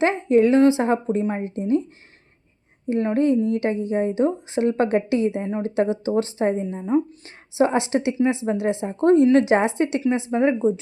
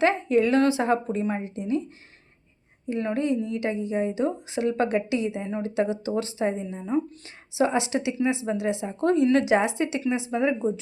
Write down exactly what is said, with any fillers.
ಮತ್ತು ಎಳ್ಳನ್ನು ಸಹ ಪುಡಿ ಮಾಡಿದ್ದೀನಿ. ಇಲ್ಲಿ ನೋಡಿ ನೀಟಾಗಿ ಈಗ ಇದು ಸ್ವಲ್ಪ ಗಟ್ಟಿ ಇದೆ ನೋಡಿ, ತೆಗೆದು ತೋರಿಸ್ತಾ ಇದ್ದೀನಿ ನಾನು. ಸೊ ಅಷ್ಟು ತಿಕ್ನೆಸ್ ಬಂದರೆ ಸಾಕು. ಇನ್ನು ಜಾಸ್ತಿ ತಿಕ್ನೆಸ್ ಬಂದರೆ ಗೊಜ್ಜು